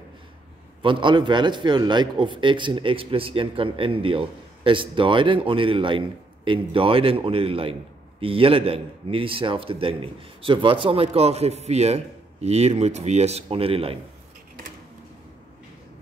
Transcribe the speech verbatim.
Want alhoewel dit vir jou lyk of x en x plus een kan indeel, is daai ding onder die lyn en daai ding onder die lyn, die hele ding, nie dieselfde ding nie. So wat sal my K G V hier moet wees onder die lyn?